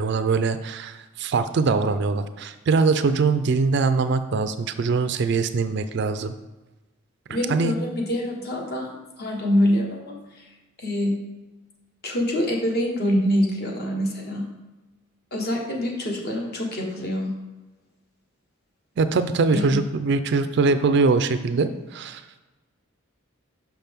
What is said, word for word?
ona böyle farklı davranıyorlar. Biraz da çocuğun dilinden anlamak lazım. Çocuğun seviyesine inmek lazım. Benim Hani gördüğüm bir diğer hata da, pardon bölüyorum ama, eee, çocuğu ebeveyn rolüne yüklüyorlar mesela. Özellikle büyük çocuklara bu çok yapılıyor. ya tabii tabii Yani çocuk büyük çocuklara yapılıyor o şekilde.